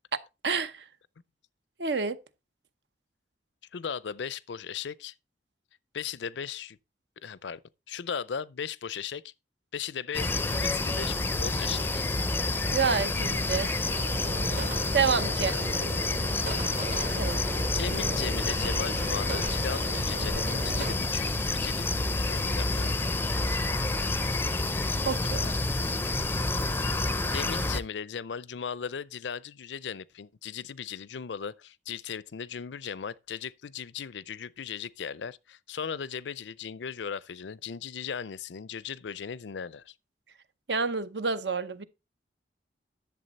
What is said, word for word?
Evet. Şu dağda beş boş eşek, beşi de beş yük... Ha, pardon. Şu dağda beş boş eşek, beşi de beş yük, besi de beş boz eşek. Gayet iyiydi. Devam ki. Cemil, Cemile, Cemal, Cuma'da, Cilalı, Cüceceli, Cicili, Küçük, Bicili, Yapıyorum. Oku. Cemil, Cemile, Cemal, Cumaları, Cilacı, Cüce, Canip'in, Cicili, Bicili, Cumbalı, Ciltevitinde Cümbür Cemaat, Cacıklı, Civcivli, Cücüklü, Cecik yerler. Sonra da Cebecili, Cingöz coğrafyacının, Cinci Cici annesinin cırcır böceğini dinlerler. Yalnız bu da zorlu. Bir